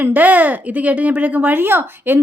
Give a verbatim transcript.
ഉണ്ട്. ഇത് കേട്ട് കഴിഞ്ഞപ്പോഴേക്കും വഴിയോ